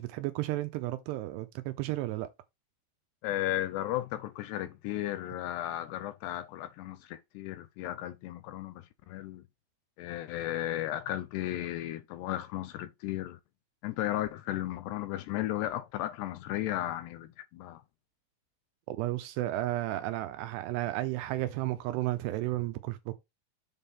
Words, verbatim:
بتحب الكشري؟ انت جربت تاكل كشري ولا لا؟ آه، جربت آكل كشري كتير. آه، جربت آكل أكل مصري كتير، في أكلت مكرونة بشاميل. آه، أكلت طبايخ مصر كتير. أنت إيه رأيك في المكرونة بشاميل، وإيه أكتر أكلة مصرية يعني بتحبها؟ والله بص، آه، انا انا اي حاجه فيها مكرونه تقريبا باكل باكل